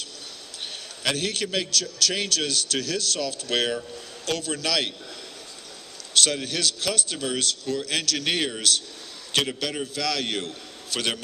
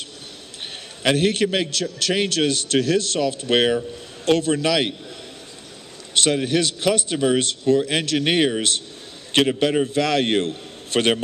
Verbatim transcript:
And he can make ch- changes to his software overnight so that his customers who are engineers get a better value for their money.